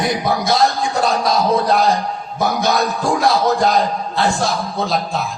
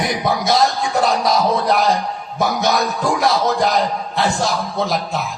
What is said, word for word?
बंगाल की तरह ना हो जाए, बंगाल टू ना हो जाए, ऐसा हमको लगता है।